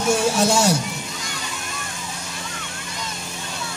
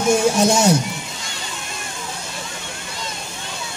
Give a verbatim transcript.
alive.